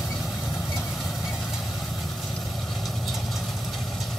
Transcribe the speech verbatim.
(no speech)